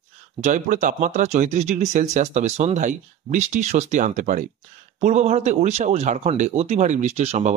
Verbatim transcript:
জয়পুরে তাপমাত্রা চৌত্রিশ ডিগ্রি সেলসিয়াস, তবে সন্ধ্যায় বৃষ্টি স্বস্তি আনতে পারে। পূর্ব ভারতে ওড়িশা ও ঝাড়খণ্ডে অতি ভারী বৃষ্টির সম্ভাবনা